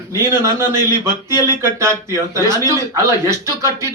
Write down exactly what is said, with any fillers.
ನೀನು ನನ್ನನ್ನು ಇಲ್ಲಿ ಭಕ್ತಿಯಲ್ಲಿ ಕಟ್ಟಿ ಹಾಕ್ತೀಯ ಅಂತ. ಅಲ್ಲ, ಎಷ್ಟು ಕಟ್ಟಿ